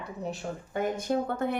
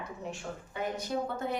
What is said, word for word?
এতদিনের শর্ট তাহলে এলসিএম কত হয়ে